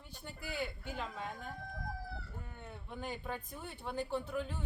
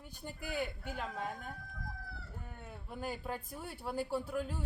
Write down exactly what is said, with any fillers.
Помічники біля мене, вони працюють, вони контролюють.